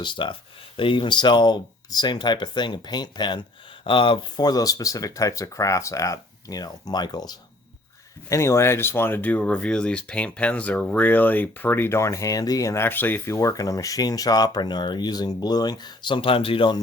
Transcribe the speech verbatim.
stuff. They even sell the same type of thing, a paint pen, uh, for those specific types of crafts at, you know, Michael's. Anyway, I just wanted to do a review of these paint pens. They're really pretty darn handy, and actually if you work in a machine shop and are using bluing, sometimes you don't